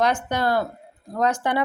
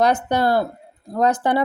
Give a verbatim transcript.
वाचता वाचताना